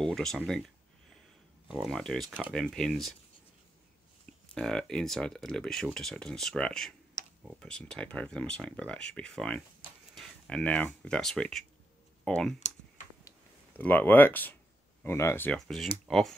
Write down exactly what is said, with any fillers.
board or something. What I might do is cut them pins uh, inside a little bit shorter so it doesn't scratch, or put some tape over them or something, but that should be fine. And now with that switch on, the light works. Oh no, that's the off position. Off.